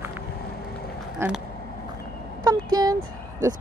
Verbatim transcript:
and pumpkins. This